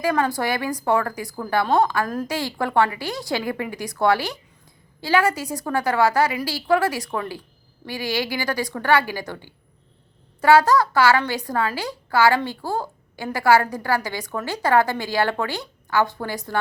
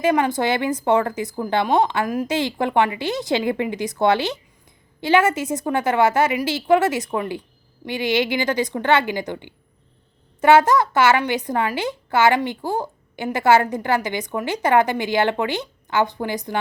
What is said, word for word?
అయితే మనం soybeans powder తీసుకుంటామో అంతే ఈక్వల్ క్వాంటిటీ శనగపిండి తీసుకోవాలి. ఇలాగ తీసేసుకున్న తర్వాత రెండు ఈక్వల్గా తీసుకోండి. మీరు ఏ గిన్నెతో తీసుకుంటారో ఆ గిన్నెతోటి. తర్వాత కారం వేస్తున్నా అండి. కారం మీకు ఎంత కారం తింటారో అంత వేసుకోండి. తర్వాత మిరియాల పొడి హాఫ్ స్పూన్ వేస్తున్నాను.